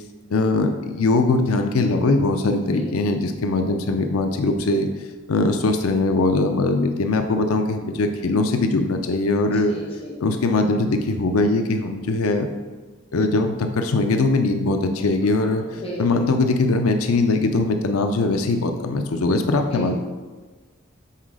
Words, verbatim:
अ, योग और ध्यान के अलावा भी बहुत सारे तरीके हैं जिसके माध्यम से हमें मानसिक रूप से अ, स्वस्थ रहने में बहुत ज़्यादा मदद मिलती है। मैं आपको बताऊँ कि हमें जो है खेलों से भी जुड़ना चाहिए और उसके माध्यम से देखिए होगा ये कि हम जो है अ, जब हम थक कर सोएँगे तो हमें नींद बहुत अच्छी आएगी और मैं मानता हूँ कि देखिए अगर हमें अच्छी नींद आएगी तो हमें तनाव जो है वैसे ही बहुत कम महसूस होगा। इस पर आप क्या मानते हैं?